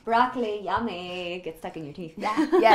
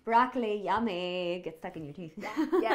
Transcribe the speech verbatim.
Broccoli, yummy. Get stuck in your teeth. Yeah. Yeah.